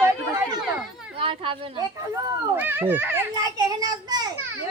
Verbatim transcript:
আর খাবে না।